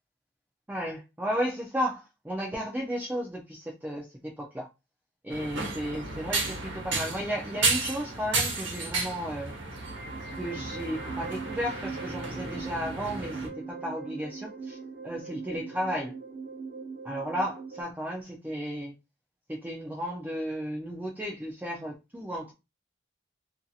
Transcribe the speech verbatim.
Ouais, ouais, ouais, c'est ça. On a gardé des choses depuis cette, euh, cette époque-là. Et c'est, c'est vrai que c'est plutôt pas mal. Moi, il y a, il y a une chose quand même que j'ai vraiment, euh, que j'ai pas découvert parce que j'en faisais déjà avant, mais c'était pas par obligation, euh, c'est le télétravail. Alors là, ça quand même, c'était, c'était une grande euh, nouveauté de faire tout en